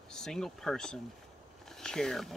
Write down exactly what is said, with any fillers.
single person chair